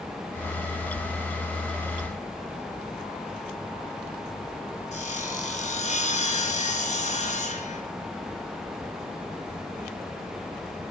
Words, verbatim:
(no speech)